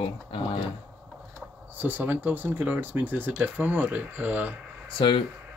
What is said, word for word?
Uh, okay. So seven thousand kilohertz means is it F M or? Uh, so